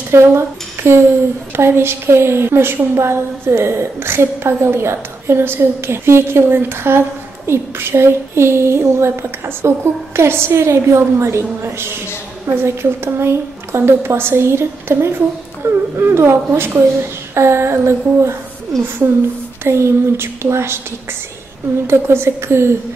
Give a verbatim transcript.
Estrela, que o pai diz que é uma chumbada de, de rede para a galeota. Eu não sei o que é. Vi aquilo enterrado e puxei e levei para casa. O que eu quero ser é biólogo marinho, mas, mas aquilo também, quando eu possa ir, também vou. Mudou algumas coisas. A lagoa, no fundo, tem muitos plásticos e muita coisa que